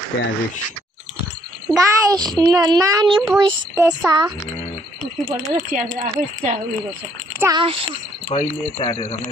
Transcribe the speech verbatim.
Guys, nani puistesa. Kiki bola cia, aku cia, aku cia. Cia. Kau ini cia ada.